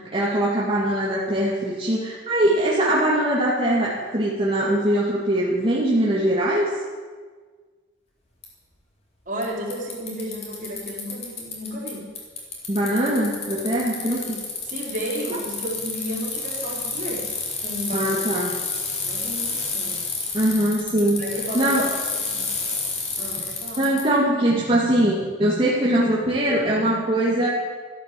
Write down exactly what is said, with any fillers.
Ela coloca a banana da terra fritinha. Aí, essa, a banana da terra frita na, no feijão tropeiro vem de Minas Gerais? Olha, toda vez que eu comi feijão tropeiro aqui, eu nunca, nunca vi. Banana da terra frita? Se veio, os que eu comi, eu não tive a sorte de comer. Ah, tá. Aham, uhum, sim. Não. Não, então, porque, tipo assim, eu sei que feijão tropeiro é uma coisa